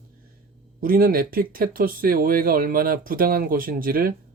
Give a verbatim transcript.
우리는 에픽테토스의 오해가 얼마나 부당한 것인지를